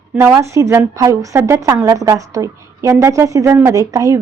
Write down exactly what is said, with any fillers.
नवा season five सध्या चांगलाच गाजतोय. यंदाच्या सीझनमध्ये काही